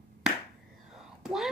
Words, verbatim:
Why